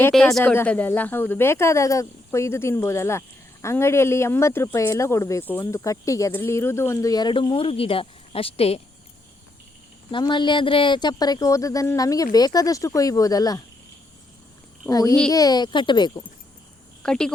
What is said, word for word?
ಬೇಕಾದಾಗ ಹೌದು ಬೇಕಾದಾಗ ಕೊಯ್ದು ತಿನ್ಬೋದಲ್ಲ. ಅಂಗಡಿಯಲ್ಲಿ ಎಂಬತ್ತು ರೂಪಾಯಿ ಎಲ್ಲ ಕೊಡಬೇಕು ಒಂದು ಕಟ್ಟಿಗೆ. ಅದರಲ್ಲಿ ಇರುವುದು ಒಂದು ಎರಡು ಮೂರು ಗಿಡ ಅಷ್ಟೇ. ನಮ್ಮಲ್ಲಿ ಆದರೆ ಚಪ್ಪರಕ್ಕೆ ಹೋದದನ್ನು ನಮಗೆ ಬೇಕಾದಷ್ಟು ಕೊಯ್ಬೋದಲ್ಲ, ಹೀಗೆ ಕಟ್ಟಬೇಕು. ಕಟ್ಟಿ